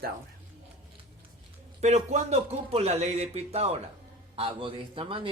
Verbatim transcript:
Pitágoras. Pero cuando ocupo la ley de Pitágoras, hago de esta manera.